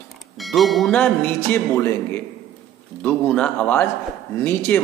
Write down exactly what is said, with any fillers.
दो गुना नीचे बोलेंगे, दो गुना आवाज नीचे